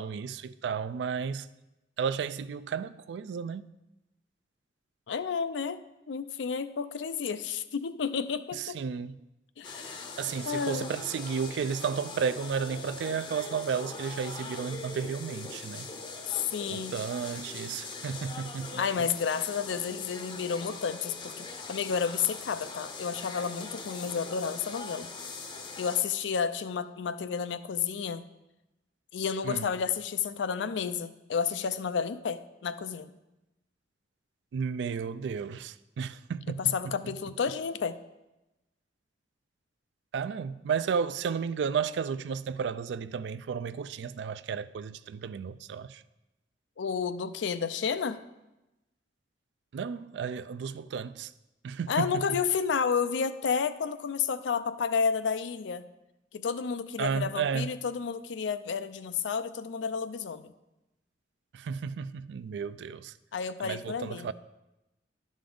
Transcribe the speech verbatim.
isso e tal, mas ela já exibiu cada coisa, né? É, né? Enfim, é hipocrisia. Sim. Assim, se fosse pra seguir o que eles tanto pregam, não era nem pra ter aquelas novelas que eles já exibiram anteriormente, né? Sim. Mutantes. Ai, mas graças a Deus eles exibiram Mutantes, porque, amiga, eu era obcecada, tá? Eu achava ela muito ruim, mas eu adorava essa novela. Eu assistia, tinha uma, uma T V na minha cozinha e eu não gostava hum. de assistir sentada na mesa. Eu assistia essa novela em pé, na cozinha. Meu Deus. Eu passava o capítulo todinho em pé. Ah, não. Mas eu, se eu não me engano, acho que as últimas temporadas ali também foram meio curtinhas, né? Eu acho que era coisa de trinta minutos, eu acho. O do quê? Da Xena? Não, a, dos Mutantes. Ah, eu nunca vi o final. Eu vi até quando começou aquela papagaiada da ilha. Que todo mundo queria ah, virar vampiro é. e todo mundo queria era dinossauro e todo mundo era lobisomem. Meu Deus. Aí eu parei por ali.